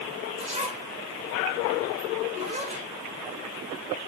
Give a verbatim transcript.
(no speech)